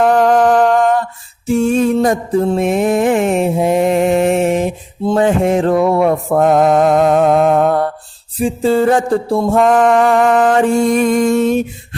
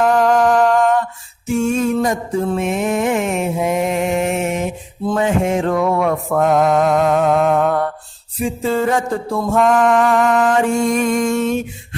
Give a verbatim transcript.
तीनत में है महरो वफा, फितरत तुम्हारी